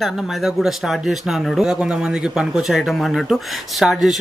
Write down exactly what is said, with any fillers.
అన్న మైదా కూడా స్టార్ట్ చేసిన అన్నాడు, కొంతమందికి పనికొచ్చే ఐటమ్ అన్నట్టు స్టార్ట్ చేసి